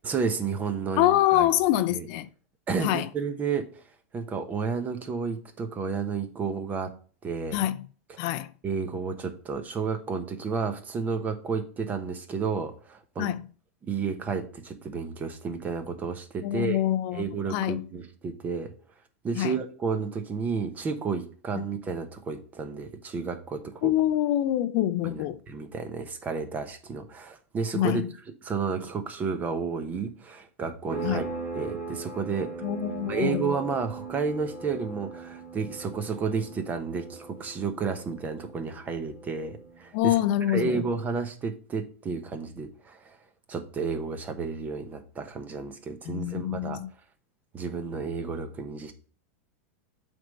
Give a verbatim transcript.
そうです、日本のにああ、そうなんですて、ね。はで、そい。れで、なんか親の教育とか親の意向があって、はい。はい。英語をちょっと、小学校の時は普通の学校行ってたんですけど、まあ、はい。家帰ってちょっと勉強してみたいなことをしてて、英おー、語力はい。してて、で、中はい。学校の時に中高一貫みたいなとこ行ってたんで、中学校と高校おー、ほうほうほになってるみたいなエスカレーター式の。で、そう。こで、はい。その帰国子女が多い学校に入っはい。て、で、そこで、まあ英語はおー、まあ他の人よりもでそこそこできてたんで、帰国子女クラスみたいなところに入れて、で、そおー、こから英なるほど。語を話してってっていう感じで、ちょっと英語が喋れるようになった感じなんですけど、うー全然まだん。自分の英語力にじ